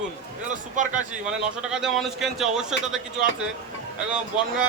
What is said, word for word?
এটা সুপার কাশি, মানে নশো টাকা দিয়ে মানুষ কিনছে, অবশ্যই তাতে কিছু আছে। একদম বনগা